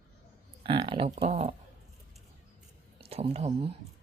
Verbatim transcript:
อ่าแล้วก็ถมถม